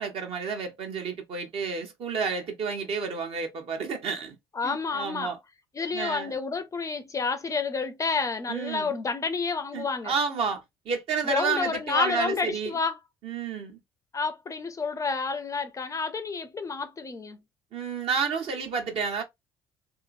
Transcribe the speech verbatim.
நடக்கிற மாரி தான் வைப்பேன்னு சொல்லிட்டு போயிட்டு, ஸ்கூல்ல திட்டு வாங்கிட்டே வருவாங்க எப்ப பாரு. ஆமா, ஆமா. ஆமா. அ. இதுலயும் அந்த உடற்புயிற்சி ஆசிரியர்கள்ட்ட நல்லா ம். ஒரு தண்டனையே வாங்குவாங்க. ஆமா. எத்தன தடவ கிரவுண்ட்ல அவங்க ஒரு திட்டு நாலு ரவுண்ட் வாங்குனாலும் சரி. அடிச்சுட்டு வா! ம். அப்படின்னு சொல்ற ஆளுங்கலாம் இருக்காங்க. அத நீங்க எப்படி மாத்துவீங்க? ம். நானும் சொல்லி பார்த்துட்டேன்.